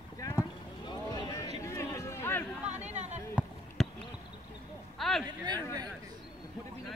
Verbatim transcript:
Out! Out!